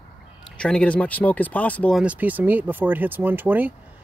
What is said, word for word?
Trying to get as much smoke as possible on this piece of meat before it hits one twenty.